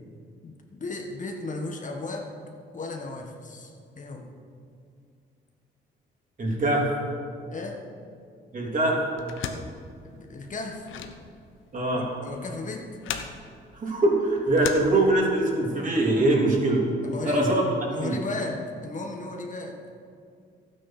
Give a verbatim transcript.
بي- بيت ملهوش ابواب ولا نوافذ، ايه هو؟ الكهف. ايه؟ الكهف. الكهف؟ اه. هو الكهف بيت؟ بيعتبروه في ناس بتسكن فيه، ايه المشكله؟ ما هو ليه، دراسات. ما هو ليه باب، المهم ان هو ليه باب.